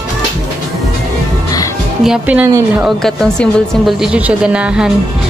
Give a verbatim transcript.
Gihapin na nila og katong simbol-simbol dito siya ganahan.